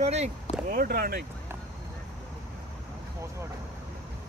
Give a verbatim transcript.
Running. Good running.